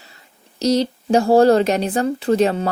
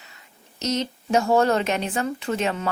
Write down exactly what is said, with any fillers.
eat the whole organism through their mouth.